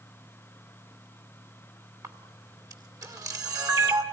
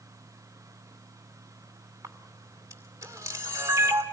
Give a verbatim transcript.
(no speech)